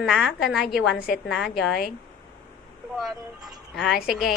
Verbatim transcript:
na, kana J one set na, Joy? One. Ay, sige.